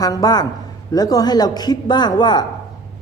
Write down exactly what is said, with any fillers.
ทางบ้างแล้วก็ให้เราคิดบ้างว่า